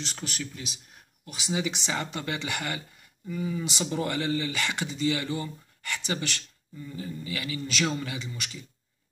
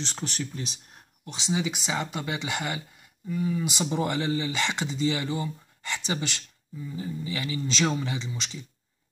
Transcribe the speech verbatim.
جوسكو سوبليس، وخصنا ديك الساعه بطبيعه الحال نصبروا على الحقد ديالهم حتى باش يعني نجاو من هذا المشكل.